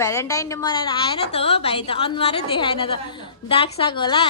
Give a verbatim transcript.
Valentine day मनाएर आएन त हो भाइ त अनुहारै देखाएन त दाग साग होला